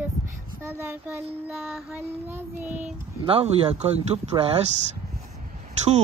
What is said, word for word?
Now we are going to press two.